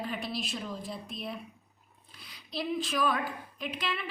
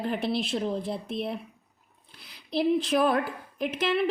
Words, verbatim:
घटनी शुरू हो जाती है। In short it can